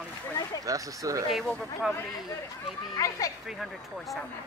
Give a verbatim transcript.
That's what's up. We gave over probably maybe three hundred toys out.